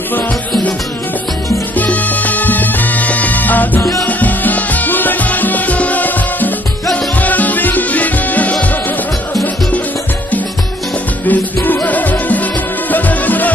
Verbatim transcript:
Adiós,